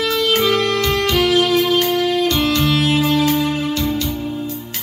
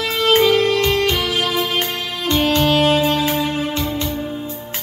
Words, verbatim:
(no speech)